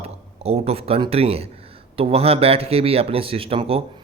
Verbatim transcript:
out of country हैं तो वहाँ बैठ के भी अपने सिस्टम को